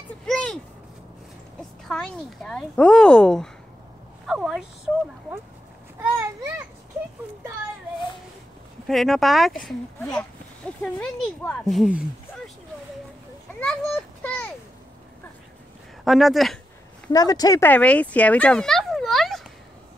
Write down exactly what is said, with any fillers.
Please. It's tiny though. Oh. Oh, I just saw that one. Uh, let's keep on going. Put it in our bag? It's a, yeah. It's a mini one. Another two. Another, another two berries. Yeah, we don't. Another one.